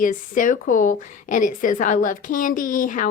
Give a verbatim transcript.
is so cool, and it says, I love candy, how